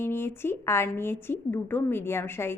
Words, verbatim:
নিয়েছি আর নিয়েছি দুটো মিডিয়াম সাইজ